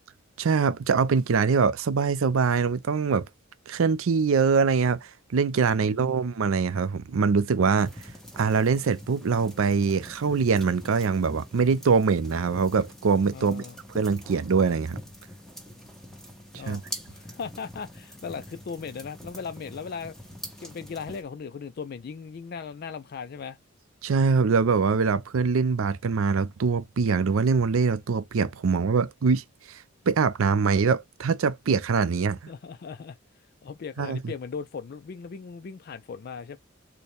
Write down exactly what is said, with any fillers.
ใช่ครับจะเอาเป็นกีฬาที่แบบสบายสบายเราไม่ต้องแบบเคลื่อนที่เยอะอะไรเงี้ยครับเล่นกีฬาในร่มอะไรเงี้ยครับผมมันรู้สึกว่าอ่าเราเล่นเสร็จปุ๊บเราไปเข้าเรียนมันก็ยังแบบว่าไม่ได้ตัวเหม็นนะครับเขาแบบกลัวตัวเหม็นเพื่อนรังเกียจด้วยอะไรเงี้ยครับอ๋อ ใช่ หลักๆคือตัวเหม็นนะนะแล้วเวลาเหม็นแล้วเวลาเป็นกีฬาให้เล่นกับคนอื่นคนอื่นตัวเหม็นยิ่งยิ่งน่าน่ารำคาญใช่ไหมใช่ครับแล้วแบบว่าเวลาเพื่อนเล่นบาสกันมาแล้วตัวเปียกหรือว่าเล่นวอลเลย์แล้วตัวเปียกผมมองว่าแบบอุ้ยไปอาบน้ำไหมแบบถ้าจะเปียกขนาดนี้อ่ะ เอาเปียกขนาดนี้เปียกใช่ เหมือนโดนฝนวิ่งวิ่งวิ่งผ่านฝนมาใช่